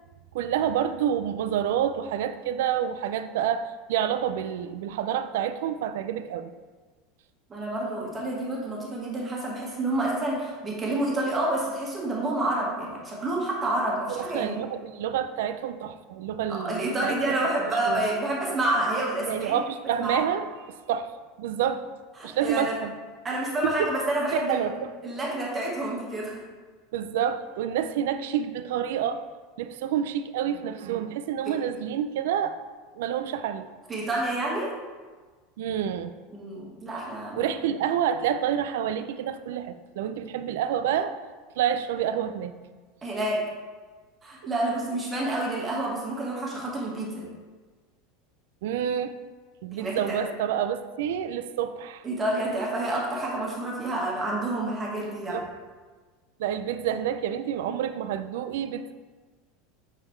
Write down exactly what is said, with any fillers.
كلها برضو مزارات وحاجات كده، وحاجات بقى ليها علاقة بال- بالحضارة بتاعتهم، فهتعجبك قوي. ما انا برضه ايطاليا دي برضه لطيفه جدا، حاسه بحس ان هم اساسا بيتكلموا ايطالي، اه بس تحسوا ان دمهم عرب يعني، شكلهم حتى عرب مش عارفه بص، يعني. اللغة اللغة بتاعتهم تحفة، اللغة آه، الايطالي دي انا الإيطالية بحبها تحفة. يعني، بحب اسمعها هي يعني اه مش والاسباني بسمعهم. فاهماها بس تحفة بالظبط، مش لازم يعني انا افهم. انا مش فاهمه حاجه، بس انا هي بحب ال- حلوة. اللكنه بتاعتهم دي كده. بالظبط، والناس هناك شيك بطريقة، لبسهم شيك قوي في نفسهم، تحس ان هم في نازلين كده مالهمش حل. في ايطاليا يعني. امم مم، لا وريحة احنا. القهوة هتلاقيها طايرة حواليكي كده في كل حتة، لو انت بتحبي القهوة بقى اطلعي اشربي قهوة هناك. هناك. لا انا بس مش فان قوي للقهوه، بس ممكن اروح عشان خاطر البيتزا. امم هناك البيتزا انت، والباستا بقى بصي للصبح. ايطاليا انت عارفه هي اكتر حاجه مشهوره فيها عندهم الحاجات دي يعني. بالظبط. لا البيتزا هناك يا بنتي عمرك ما هتدوقي بيتزا.